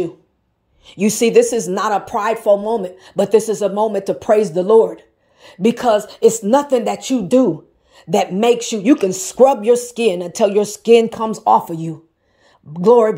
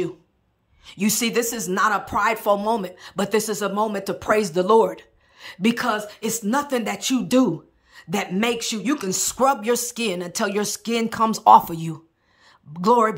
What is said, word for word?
you. You see, this is not a prideful moment, but this is a moment to praise the Lord, because it's nothing that you do that makes you, you can scrub your skin until your skin comes off of you. Glory